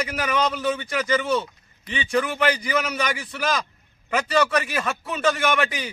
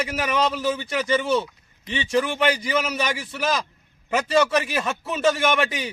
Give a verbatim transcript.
కింద నవాబులు దొరికించిన చెరువు. ఈ చెరువుపై జీవనం సాగిస్తున్న ప్రతి ఒక్కరికి హక్కు ఉంటది కాబట్టి